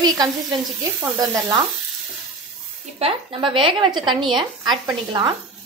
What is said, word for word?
கன்சிஸ்டன்சிக்கு கொண்டு வந்துடலாம். இப்போ நம்ம வேக வச்ச தண்ணியை ஆட் பண்ணிக்கலாம்.